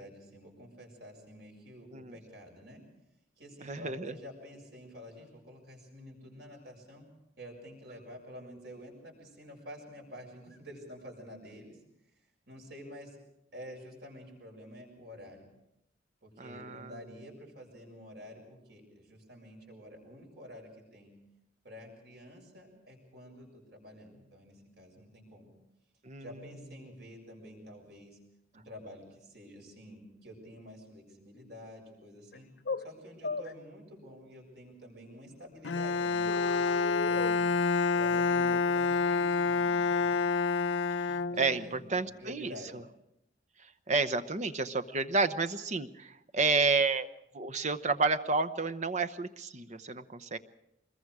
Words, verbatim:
assim, vou confessar assim meio que o, uhum. o pecado, né? Que assim, eu já pensei em falar, gente, vou colocar esses meninos tudo na natação, eu tenho que levar, pelo menos eu entro na piscina, eu faço minha parte enquanto eles estão fazendo a deles. Não sei, mas é justamente o problema é o horário. Porque ah. não daria para fazer no horário, porque justamente é o, horário, o único horário que tem para a criança é quando eu estou trabalhando. Então, nesse caso, não tem como. Hum. Já pensei em ver também, talvez, um trabalho que seja assim, que eu tenha mais flexibilidade, coisa assim. Só que onde eu estou é muito bom e eu tenho também uma estabilidade. É importante ter isso. É, exatamente, é a sua prioridade. Mas, assim, é, o seu trabalho atual, então, ele não é flexível. Você não consegue